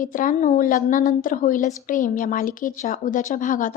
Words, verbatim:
मित्रांनो, लग्नानंतर होईलच प्रेम या मालिकेच्या उद्याच्या भागात